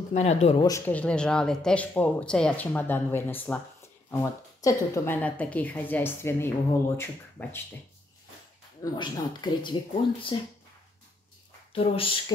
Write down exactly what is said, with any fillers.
Тут у мене дорожки ж лежали, теж по... це я чемодан винесла. От. Це тут у мене такий хазяйственний уголочок, бачите. Можна відкрити віконце трошки.